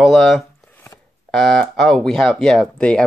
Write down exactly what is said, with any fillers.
Uh, oh, we have, yeah, the